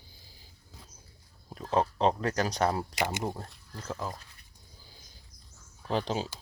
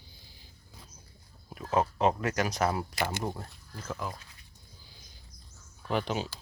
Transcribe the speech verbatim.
ออกออกด้วยกันสามสามลูกนี่ก็ออกก็ต้อง